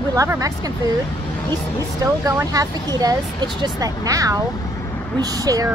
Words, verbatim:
We love our Mexican food. We, we still go and have fajitas. It's just that now we share